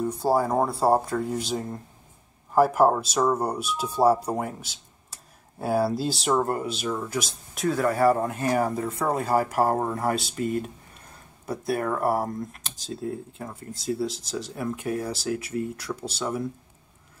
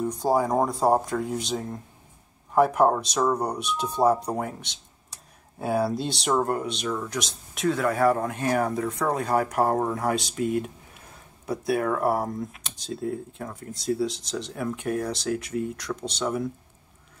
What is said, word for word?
to fly an ornithopter using high-powered servos to flap the wings. And these servos are just two that I had on hand that are fairly high power and high speed, but they're, um, let's see, they, I don't know if you can see this, it says M K S H V seven seven seven,